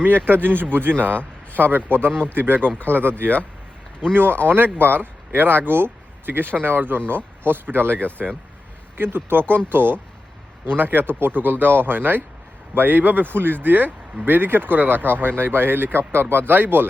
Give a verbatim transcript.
আমি একটা জিনিস বুঝি না, সাবেক প্রধানমন্ত্রী বেগম খালেদা জিয়া উনিও অনেকবার এর আগেও চিকিৎসা নেওয়ার জন্য হসপিটালে গেছেন, কিন্তু তখন তো ওনাকে এত প্রোটোকল দেওয়া হয় নাই, বা এইভাবে পুলিশ দিয়ে ব্যারিকেড করে রাখা হয় নাই, বা হেলিকপ্টার বা যাই বলে